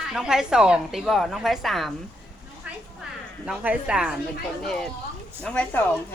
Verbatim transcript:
น้องไผ่สองตีบอกน้องไผ่สามน้องไผ่สามเป็นคนเด็ดน้องไผ่สอง